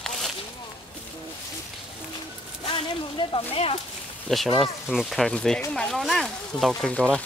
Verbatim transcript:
Để cho nó một khởi gì đâu cưng có đó